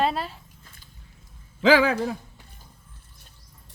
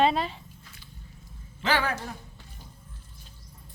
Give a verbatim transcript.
ไปนะไม่ไม่ไปนะ